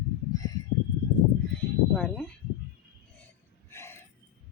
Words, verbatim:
Voilà.